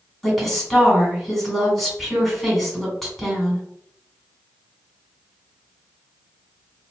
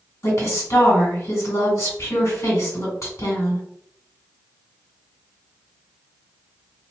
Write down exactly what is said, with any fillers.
Like a star his love's pure face looked down.